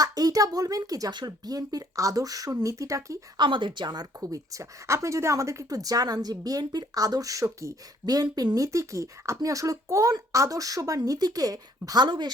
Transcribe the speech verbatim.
এইটা বলবেন কি যে আসলে বিএনপির আদর্শ নীতিটা কি? আমাদের জানার খুব ইচ্ছা। আপনি যদি আমাদেরকে একটু জানান যে বিএনপির আদর্শ কি, বিএনপির নীতি কি, আপনি আসলে কোন আদর্শ বা নীতিকে ভালোবেসে